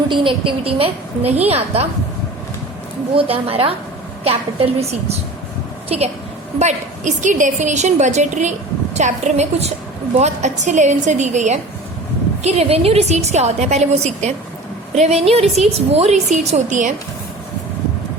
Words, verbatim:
Routine activity में नहीं आता वो होता है हमारा कैपिटल रिसीट्स, ठीक है। बट इसकी डेफिनेशन बजटरी चैप्टर में कुछ बहुत अच्छे लेवल से दी गई है कि रेवेन्यू रिसीट्स क्या होते हैं, पहले वो सीखते हैं। रेवेन्यू रिसीट्स वो रिसीट्स होती हैं